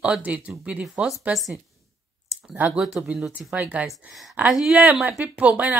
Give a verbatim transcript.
update will be the first person that are going to be notified, guys. And here, my people, when